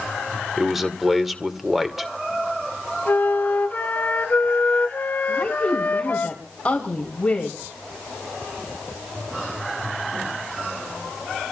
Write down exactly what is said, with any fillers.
It was ablaze with light. Why did he wear that ugly wig?